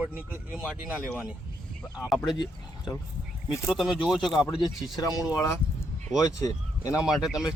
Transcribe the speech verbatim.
નીકળે એ માટી ના લેવાની. આપણે જે ચાલો મિત્રો તમે જુઓ છો કે આપણે જે છીછરા મૂળવાળા હોય છે એના માટે તમે